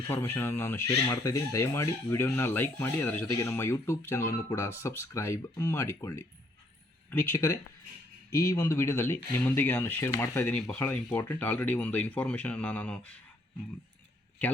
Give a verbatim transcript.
Information ನಾನು share ಮಾಡ್ತಾ ಇದ್ದೀನಿ. ದಯಮಾಡಿ ವಿಡಿಯೋನ ಲೈಕ್ ಮಾಡಿ, ಅದರ ಜೊತೆಗೆ ನಮ್ಮ ಯೂಟ್ಯೂಬ್ ಚಾನಲನ್ನು ಕೂಡ ಸಬ್ಸ್ಕ್ರೈಬ್ ಮಾಡಿಕೊಳ್ಳಿ. ವೀಕ್ಷಕರೇ, ಈ ಒಂದು ವಿಡಿಯೋದಲ್ಲಿ ನಿಮ್ಮೊಂದಿಗೆ ನಾನು ಶೇರ್ ಮಾಡ್ತಾ ಇದ್ದೀನಿ ಬಹಳ ಇಂಪಾರ್ಟೆಂಟ್. ಆಲ್ರೆಡಿ ಒಂದು ಇನ್ಫಾರ್ಮೇಷನನ್ನು ನಾನು